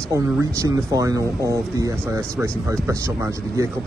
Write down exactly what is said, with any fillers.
on reaching the final of the S I S Racing Post Best Shop Manager of the Year competition.